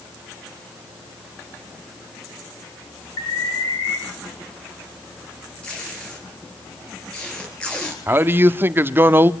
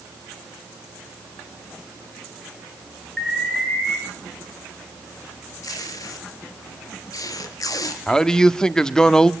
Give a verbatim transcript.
How do you think it's going to